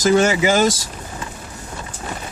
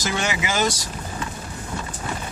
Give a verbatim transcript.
See where that goes?